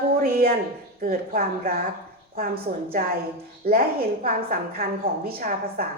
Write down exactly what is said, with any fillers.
ผู้เรียนเกิดความรักความสนใจและเห็นความสำคัญของวิชาภาษา